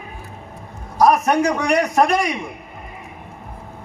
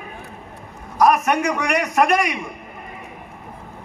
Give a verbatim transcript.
आ संघ प्रदेश सदैव